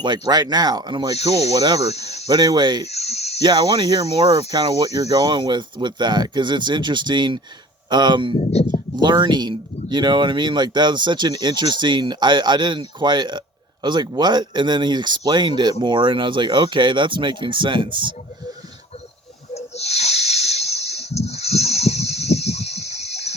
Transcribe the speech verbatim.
like right now. And I'm like, cool, whatever. But anyway, yeah, I want to hear more of kind of what you're going with, with that. Because it's interesting, um, learning, you know what I mean? Like that was such an interesting, I, I didn't quite, I was like, what? And then he explained it more and I was like, okay, that's making sense.